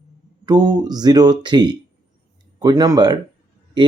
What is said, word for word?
two zero three, code number